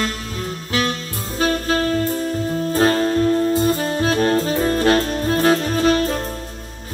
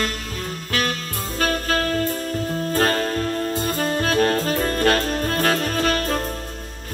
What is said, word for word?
(no speech)